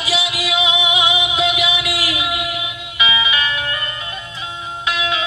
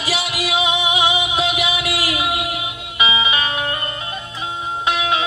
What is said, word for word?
ज्ञानियों को ज्ञानी